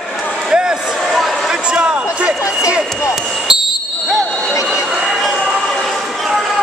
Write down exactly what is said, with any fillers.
Yes! Good job! Kick, kick!